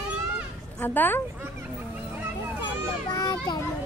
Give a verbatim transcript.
Apa?